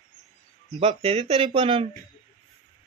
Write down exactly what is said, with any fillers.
बघते तरी पण